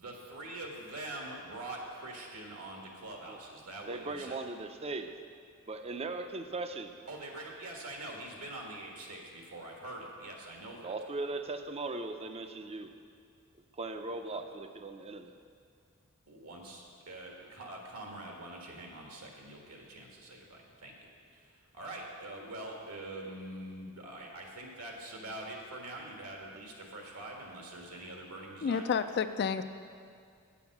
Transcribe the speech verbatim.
The three of them brought Christian onto Clubhouse. Is that they what bring him onto the stage, but in their confession. Oh, they bring him. Yes, I know. He's been on the stage before. I've heard it. Yes, I know. All three of their testimonials, they mentioned you playing Roblox with a kid on the internet. Once, uh, comrade, why don't you hang on a second? You'll get a chance to say goodbye. Thank you. All right. Uh, well, um, I, I think that's about it for now. You had at least a fresh vibe, unless there's any other burning desire. You toxic things.